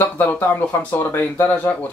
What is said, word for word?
تقدروا تعملوا خمسة وأربعين درجة